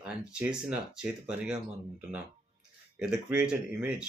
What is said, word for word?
ఆయన చేసిన చేతి పనిగా మనం ఉంటున్నాం. We are the created image